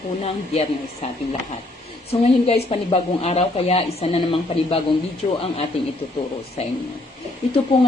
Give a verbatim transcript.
Unang Biyernes sa ating lahat. So ngayon guys, panibagong araw, kaya isa na namang panibagong video ang ating ituturo sa inyo. Ito po